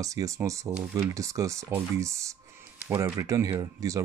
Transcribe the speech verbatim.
C S no, so we'll discuss all these what I've written here. These are